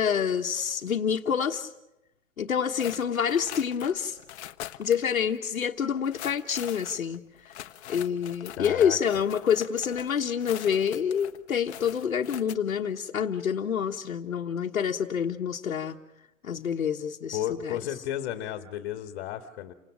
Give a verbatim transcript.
vinícolas. Então, assim, são vários climas diferentes e é tudo muito pertinho, assim. E, e é isso, é uma coisa que você não imagina ver e tem em todo lugar do mundo, né? Mas a mídia não mostra, não, não interessa para eles mostrar as belezas desses Pô, lugares. Com certeza, né? As belezas da África, né?